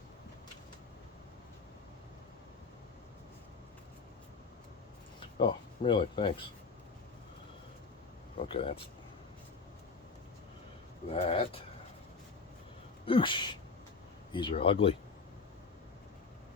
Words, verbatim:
Oh, really? Thanks. Okay, that's that. Oosh! These are ugly.